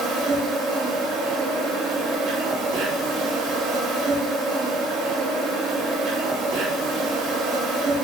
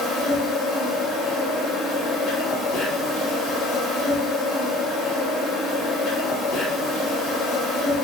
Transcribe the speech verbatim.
(no speech)